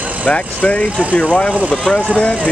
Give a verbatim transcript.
Backstage at the arrival of the president.